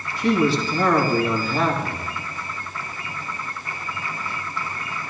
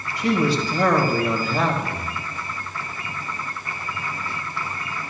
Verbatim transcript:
She was terribly unhappy.